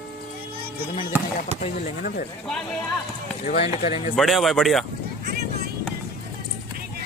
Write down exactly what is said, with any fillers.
Judgement देने के आप पैसे लेंगे ना, फिर रिवाइंड करेंगे। बढ़िया भाई बढ़िया।